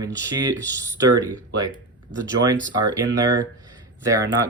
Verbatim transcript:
I mean, she is sturdy. Like, the joints are in there. They are not